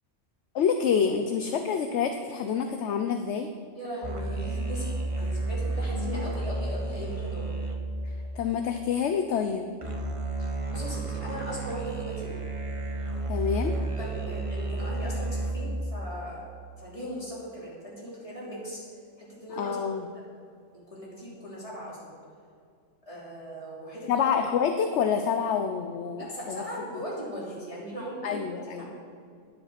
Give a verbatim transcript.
اقول لك ايه، انت مش فاكره ذكرياتك في الحضانه كانت عامله ازاي؟ يا لهوي، هي تتنسي؟ انا ذكرياتي كلها حزينه قوي قوي قوي ايام الحضانه. طب ما تحكيها لي طيب. بصي يا ستي، انا اصغر واحده في اخواتي. تمام. كان يعني كان عندي اصلا صفين ف فجيهم الصف كمان، فانت متخيله ميكس. حته ان انا اصلا اه. كنا كتير، كنا سبعه اصلا. أه وحته ان انا سبعه اخواتك ولا سبعه لا، و... س- وبس؟ سبعه بوالدي ووالدتي، يعني احنا عموما ايوه، اخواتي ايوه.